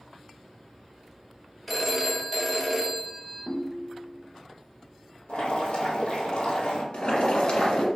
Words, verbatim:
(no speech)